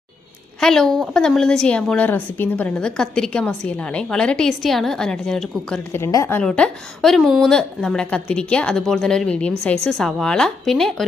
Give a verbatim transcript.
Hello, അപ്പോൾ നമ്മളിന്ന് ചെയ്യാൻ പോകുന്ന റെസിപ്പി എന്ന് പറയുന്നത് കത്തിരിക്ക മസിയലാണ്. വളരെ ടേസ്റ്റിയാണ്. അതിനായിട്ട് ഞാനൊരു കുക്കർ എടുത്തിട്ടുണ്ട്. അതിലോട്ട് ഒരു മൂന്ന് നമ്മുടെ കത്തിരിക്ക, അതുപോലെ തന്നെ ഒരു മീഡിയം സൈസ് സവാള, പിന്നെ ഒരു